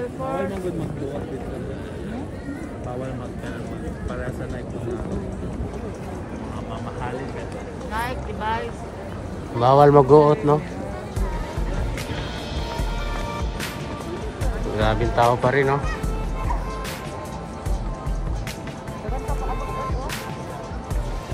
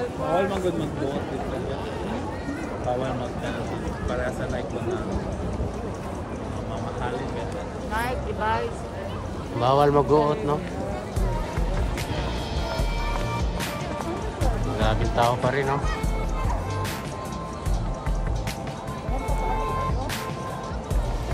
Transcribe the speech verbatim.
Awal man gud magbuot dito. Awal man para sa like ko na mamahalin ka. Like, guys. Bawal magbuot, no? Grabing tao pa rin, no?